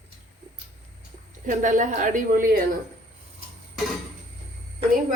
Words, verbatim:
കണ്ടല്ല, അടിപൊളിയാണ്. ഇനി